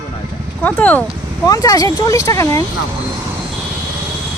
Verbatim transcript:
কত? পঞ্চাশ, চল্লিশ টাকা নেন।